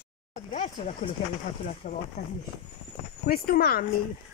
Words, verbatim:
Diverso da quello che avevo fatto l'altra volta. Questo Mammi